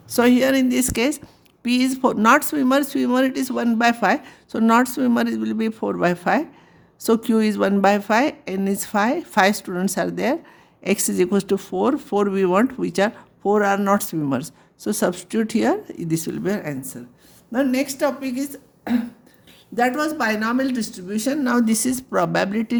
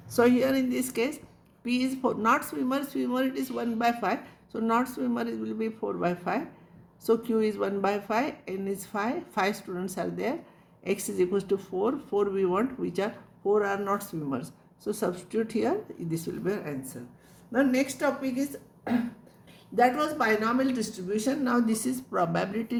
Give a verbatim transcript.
So here in this case, P is four. Not swimmer, swimmer it is one by five. So not swimmer it will be four by five. So Q is one by five, N is five, five students are there. X is equals to four, four we want, which are four are not swimmers. So substitute here, this will be our answer. Now next topic is, that was binomial distribution. Now this is probability